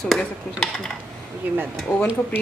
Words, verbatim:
हो गया सब कुछ। ये मैदा ओवन को प्री